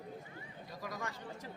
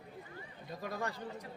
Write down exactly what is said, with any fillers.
যত টাকা আসবে